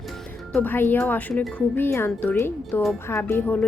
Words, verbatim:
তো ভাইয়াও আসলে খুবই আন্তরিক। তো ভাবি হলো